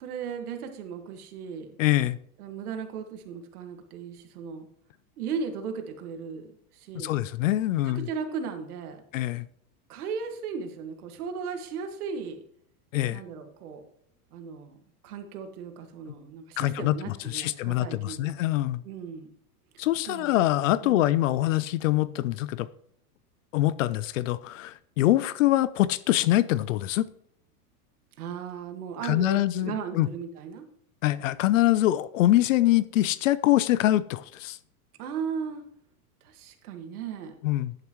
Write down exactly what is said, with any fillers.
それで電車賃も浮くし、ええ。無駄な交通費も使わなくていいし、その、家に届けてくれるし、そうですね。うめちゃくちゃん。楽なんで、ええ。買いやすいんですよね。こう衝動買いしやすい、ええ。なんだろう、こう、あの、環境というか、その、なんかシ環境ステムになってます。になってるじゃないですか、システムなって最近。ますね。うん。うん。そしたなんでら、あとは今お話聞いて思ったんですけど思ったんですけど、洋服はポチッとしないってのはどうです？ああ、もうあ必る時我ず慢するうん。みたいな？はい、あ、必ずお店に行って試着をして買うってことです。ああ、確かにね。うん。